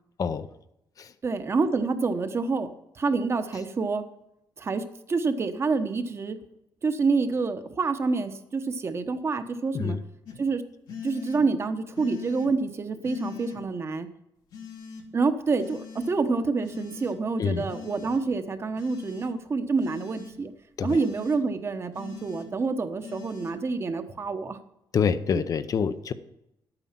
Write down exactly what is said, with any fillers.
哦。对，然后等他走了之后，他领导才说才就是给他的离职，就是那一个话上面就是写了一段话，就说什么，嗯。就是就是知道你当时处理这个问题其实非常非常的难。然后对，就所以我朋友特别生气，我朋友觉得嗯。我当时也才刚刚入职，你让我处理这么难的问题，然后也对。没有任何一个人来帮助我，等我走的时候，你拿这一点来夸我。对对对，就就